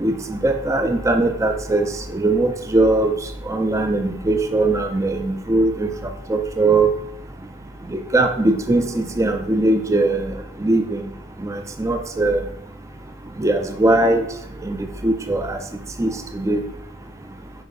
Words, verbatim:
with better internet access, remote jobs, online education, and uh, improved infrastructure, the gap between city and village uh, living might not uh, be as wide in the future as it is today.